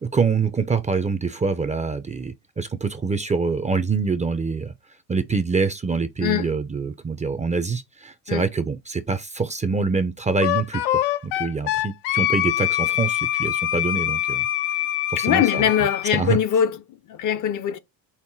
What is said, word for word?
Quand on nous compare par exemple des fois voilà à des à ce qu'on peut trouver sur, heu, en ligne dans les, heu, dans les pays de l'Est ou dans les pays, Mmh. heu, de comment dire? En Asie, c'est Mmh. vrai que bon, c'est pas forcément le même travail non plus quoi. Donc, heu, il y a un prix, puis on paye des taxes en France et puis elles sont pas données donc, heu, Ouais, forcément mais ça même, heu, ça rien a qu'au un niveau d rien qu'au niveau du